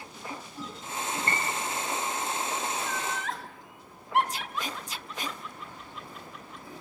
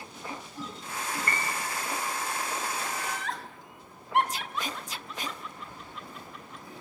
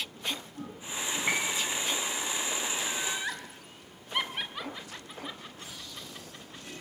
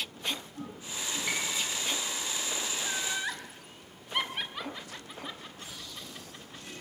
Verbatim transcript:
(no speech)